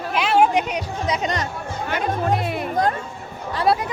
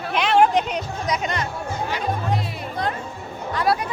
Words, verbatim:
হ্যাঁ ওরা দেখে এসেছে, দেখে না।